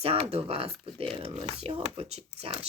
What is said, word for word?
почуття до вас, подивимось, його почуття.